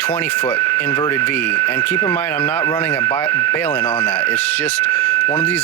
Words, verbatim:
twenty foot inverted V. And keep in mind, I'm not running a bail-in on that. It's just one of these